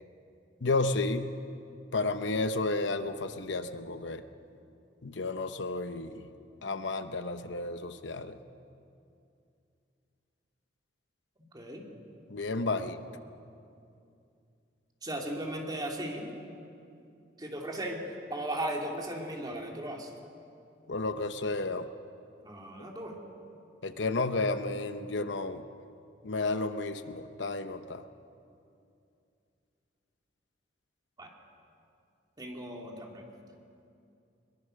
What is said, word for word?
Yo sí, para mí eso es algo fácil de hacer porque yo no soy amante a las redes sociales. Ok. Bien bajito. O sea, simplemente así, si te ofrecen, vamos a bajar y te ofrecen mil dólares, tú lo haces. Por lo que sea. Ah, tú ves. Es que no, que a mí yo no me da lo mismo, está y no está. Bueno, tengo otra pregunta.